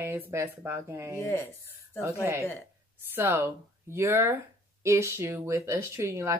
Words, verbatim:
games, basketball games. Yes, stuff okay. like that. So your issue with us treating you like